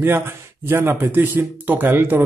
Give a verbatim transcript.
για να πετύχει το καλύτερο